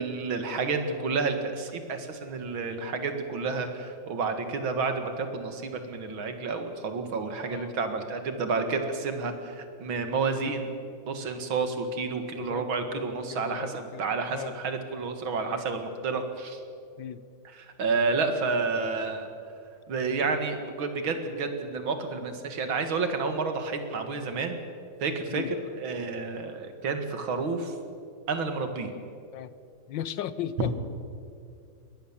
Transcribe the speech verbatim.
ال الحاجات دي كلّها، لتقسيم أساسًا ال الحاجات دي كلّها، وبعد كده بعد ما تاخد نصيبك من العجل أو الخروف أو الحاجة اللي أنت عملتها، تبدأ بعد كده تقسّمها م موازين، نُص إنصاص وكيلو وكيلو إلّا ربع وكيلو ونُص على حسب على حسب حالة كل أسرة وعلى حسب المقدرة. إمم. آآ لأ ف ب يعني بج بجد، بجد من المواقف اللي ما انساهاش، أنا عايز أقول لك أنا أول مرّة ضحّيت مع أبويا زمان، فاكر فاكر آآ كان في خروف أنا اللي مربيه. آه، ما شاء الله.